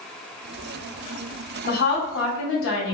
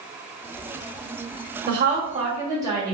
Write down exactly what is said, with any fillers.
The hall clock in the dining